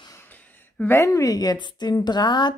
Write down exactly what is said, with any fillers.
Wenn wir jetzt den Draht